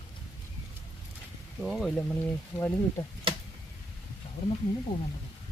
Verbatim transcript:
ഓ ഇല്ല മണി വലുത് കിട്ടാൻ അവിടെ നിന്ന് പോകുന്നുണ്ടോ